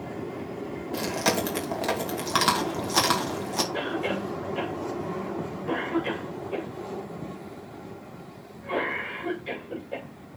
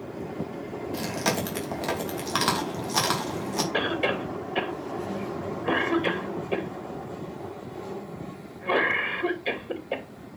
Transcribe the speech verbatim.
(no speech)